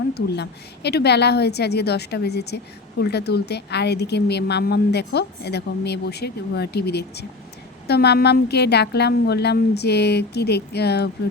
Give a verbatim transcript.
তুললাম। একটু বেলা হয়েছে, আজকে দশটা বেজেছে ফুলটা তুলতে। আর এদিকে মেয়ে মাম্মাম দেখো, এ দেখো মেয়ে বসে টিভি দেখছে। তো মাম্মামকে ডাকলাম, বললাম যে কী